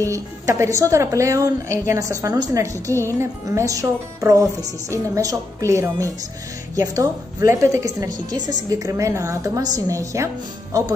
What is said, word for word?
Τα περισσότερα πλέον, για να σας φανούν στην αρχική, είναι μέσω προώθησης, είναι μέσω πληρωμής. Γι' αυτό βλέπετε και στην αρχική σε συγκεκριμένα άτομα συνέχεια, όπως